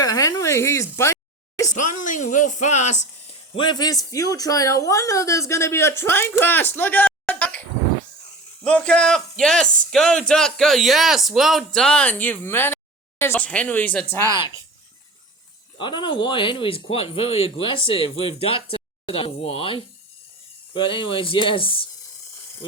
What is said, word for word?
Henry, he's bundling real fast with his fuel train. I wonder if there's gonna be a train crash. Look out, Duck! Look out! Yes, go, Duck, go! Yes, well done. You've managed Henry's attack. I don't know why Henry's quite very aggressive with Duck. I don't know why. But anyways, yes.